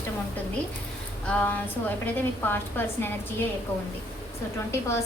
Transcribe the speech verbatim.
ఇష్టం ఉంటుంది. సో ఎప్పుడైతే మీకు పాస్ట్ పర్సన్ ఎనర్జీయే ఎక్కువ ఉంది. So twenty percent